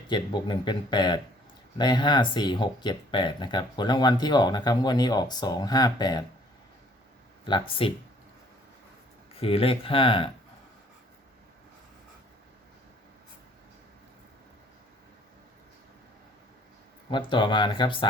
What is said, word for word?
เจ็ดบวกหนึ่งเป็นแปดได้ห้า สี่ หก เจ็ด แปดนะครับผลรางวัลที่ออกนะครับงวดนี้ออกสอง ห้า แปดหลักสิบคือเลขห้าวัดต่อมานะครับส